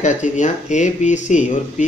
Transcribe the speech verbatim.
catch A B C or P